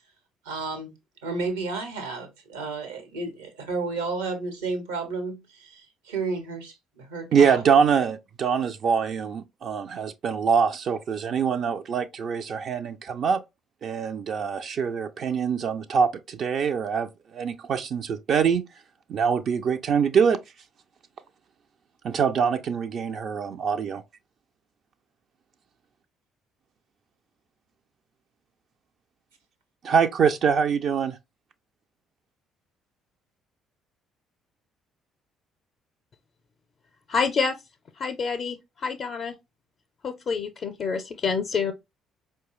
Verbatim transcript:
Um, or maybe I have. Uh, it, are we all having the same problem hearing her her talk? Yeah, Donna Donna's volume um, has been lost. So if there's anyone that would like to raise their hand and come up and uh, share their opinions on the topic today, or have any questions with Betty, now would be a great time to do it until Donna can regain her um, audio. Hi, Krista. How are you doing? Hi, Jeff. Hi, Betty. Hi, Donna. Hopefully you can hear us again soon.